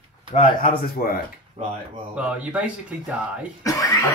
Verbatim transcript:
Right, how does this work? Right, well... Well, you basically die.